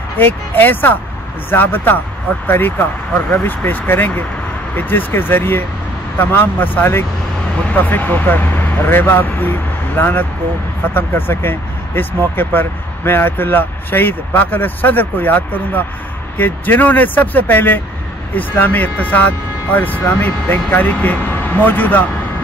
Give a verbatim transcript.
एक ऐसा ज़ाब्ता और तरीका और रविश पेश करेंगे कि जिसके ज़रिए तमाम मसालिक मुत्तफ़िक होकर रिबा की लानत को ख़त्म कर सकें। इस मौके पर मैं आयतुल्लाह शहीद बाक़र सदर को याद करूँगा कि जिन्होंने सबसे पहले इस्लामी इक़्तिसाद और इस्लामी बैंकारी के मौजूदा